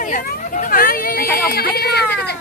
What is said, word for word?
Itu kan.